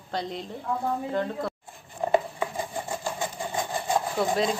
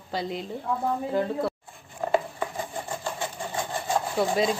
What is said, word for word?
పల్లీలు, రెండు కొబ్బరి